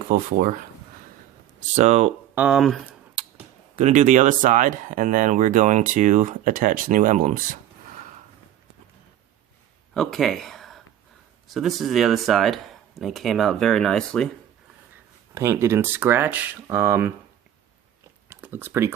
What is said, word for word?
for. So um gonna do the other side, and then we're going to attach the new emblems. Okay, so this is the other side, and it came out very nicely. Paint didn't scratch. Um, looks pretty